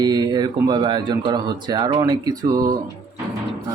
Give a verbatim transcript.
এরকমভাবে আয়োজন করা হচ্ছে। আরও অনেক কিছু